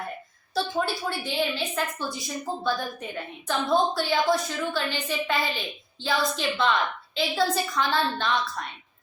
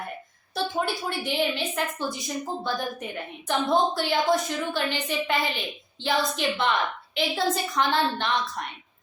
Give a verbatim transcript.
है तो थोड़ी थोड़ी देर में सेक्स पोजीशन को बदलते रहें। संभोग क्रिया को शुरू करने से पहले या उसके बाद एकदम से खाना ना खाएं।